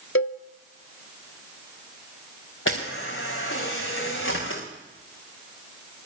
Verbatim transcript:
(no speech)